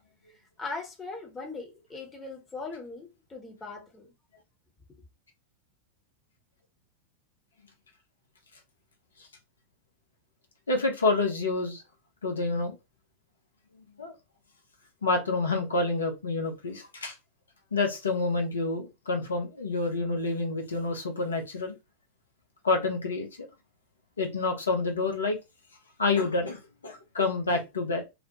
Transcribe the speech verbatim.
I swear one day it will follow me to the bathroom. If it follows you to the you know bathroom, I'm calling up you know priest. That's the moment you confirm you're you know living with you know supernatural cotton creature. It knocks on the door like, "Are you done? Come back to bed."